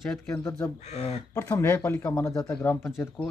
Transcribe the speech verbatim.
पंचायत के अंदर जब प्रथम न्यायपालिका माना जाता है ग्राम पंचायत को,